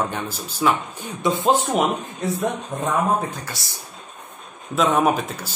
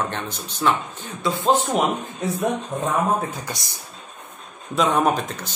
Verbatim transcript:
organisms. Now, the first one is the Ramapithecus. The Ramapithecus.